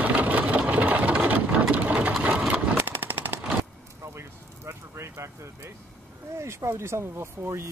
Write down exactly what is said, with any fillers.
Probably just retrograde back to the base? Yeah, you should probably do something before you